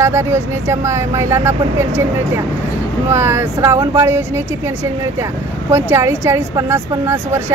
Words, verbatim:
आधार योजनेच्या महिलांना पण पेन्शन मिळत्या, श्रावण बाळ योजनेची पेन्शन मिळत्या, पण चाळीस चाळीस पन्नास पन्नास वर्ष